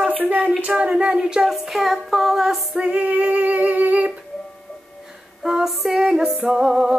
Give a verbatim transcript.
And then you turn and then you just can't fall asleep. I'll sing a song.